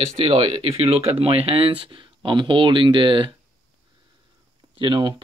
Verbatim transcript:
Still, if you look at my hands, I'm holding the, you know,